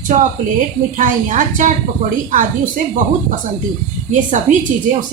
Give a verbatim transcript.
Chocolate, मिठाइयाँ, चाट पकौड़ी आदि उसे बहुत पसंद थी। ये सभी चीज़ें उसे